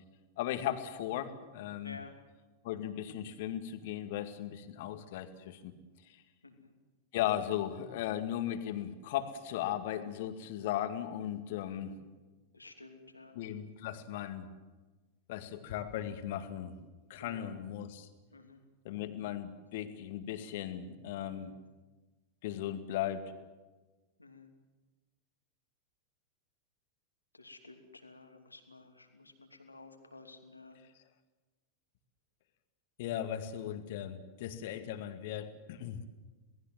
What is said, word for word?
Aber ich habe es vor, ähm, heute 'n bisschen schwimmen zu gehen, weißt du, 'n bisschen Ausgleich zwischen ja, so, äh, nur mit dem Kopf zu arbeiten sozusagen und, ähm, dem, was man weißt du, körperlich machen kann und muss, damit man wirklich 'n bisschen, ähm, gesund bleibt. Ja, weißt du, und, ähm, desto älter man wird